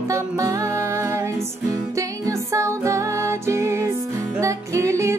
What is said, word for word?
mais. Tenho saudades daquele